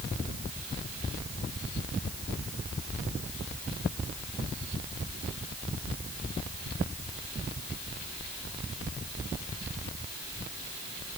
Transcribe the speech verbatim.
(no speech)